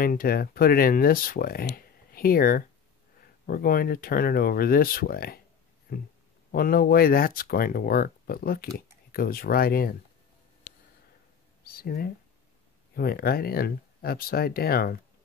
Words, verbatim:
going to put it in this way. Here, we're going to turn it over this way. And, well, no way that's going to work, but looky, it goes right in. See there? It went right in, upside down.